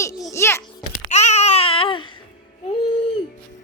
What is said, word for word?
Yeah.